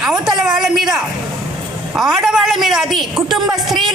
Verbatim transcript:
అవతల వాళ్ళ మీద, ఆడవాళ్ళ మీద, అది కుటుంబ స్త్రీ